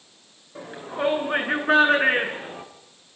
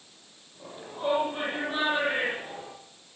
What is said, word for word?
Over humanity.